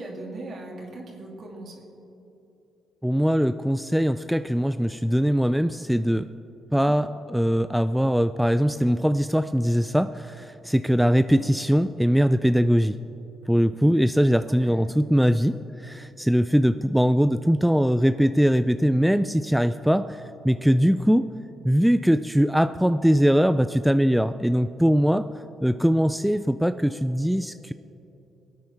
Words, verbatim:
à donner à quelqu'un qui veut commencer? Pour moi, le conseil, en tout cas que moi je me suis donné moi-même, c'est de pas, heu, avoir, heu, par exemple, c'était mon prof d'histoire qui me disait ça, c'est que la répétition est mère de pédagogie, pour le coup et ça, je l'ai retenu pendant toute ma vie. C'est le fait de pou bah, en gros, de tout le temps, heu, répéter, répéter, même si tu y arrives pas, mais que du coup, vu que tu apprends de tes erreurs, bah, tu t'améliores et donc pour moi, heu, commencer, il faut pas que tu te dises que